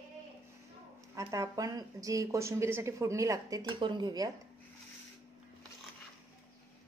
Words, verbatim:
आता आपण जी कोशिंबिरीसाठी फोडणी लागते ती करून घेऊयात.